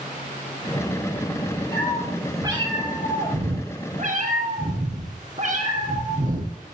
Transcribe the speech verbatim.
(no speech)